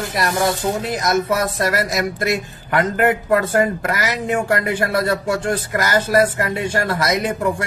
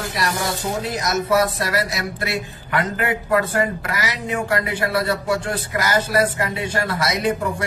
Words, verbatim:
Camera Sony alpha seven M three hundred percent brand new condition లో చెప్పుకోవచ్చు. Scratch less condition, highly professional